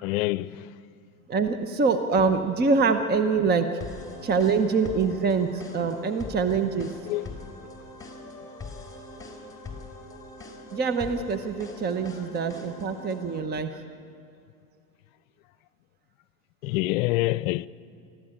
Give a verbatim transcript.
I hear you. And so, um, do you have any like challenging events? Um, any challenges? Do you have any specific challenges that has impacted in your life? Yeah,